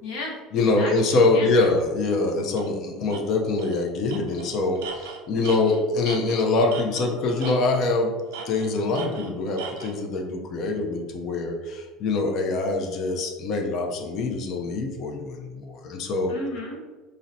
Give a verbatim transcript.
Yeah, You know, and exactly, so yeah. yeah, yeah, and so most definitely I get it, and so you know, and then- and a lot of people say because you know I have things, and a lot of people do have things that they do creatively to where you know A I has just made it obsolete. There's no need for you anymore, and so Mhm.